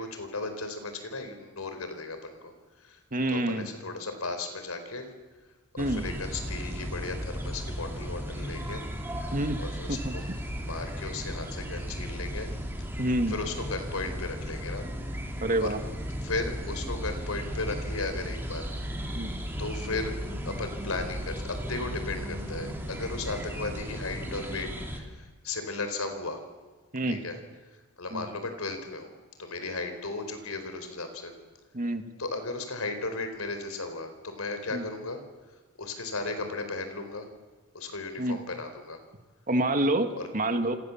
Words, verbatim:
वो छोटा बच्चा समझ के ना इग्नोर कर देगा अपन को, तो अपन ऐसे थोड़ा सा पास में जाके और फिर एक स्टील की बढ़िया थर्मस की बॉटल बॉटल लेंगे और फिर उसको मार के उसके हाथ से गन छीन लेंगे, फिर उसको गन पॉइंट पे रख लेंगे ना। अरे वाह। फिर उसको गन पॉइंट पे रख लिया अगर एक बार, तो फिर अपन प्लानिंग कर, अपने को डिपेंड करता है, अगर उस आतंकवादी की हाइट और वेट सिमिलर सा हुआ, ठीक है, मतलब मान लो मैं ट्वेल्थ में हूँ तो मेरी हाइट दो हो चुकी है फिर उस हिसाब से, तो अगर उसका हाइट और वेट मेरे जैसा हुआ तो मैं क्या करूंगा, उसके सारे कपड़े पहन लूंगा, उसको यूनिफॉर्म पहना दूंगा। और मान लो मान लो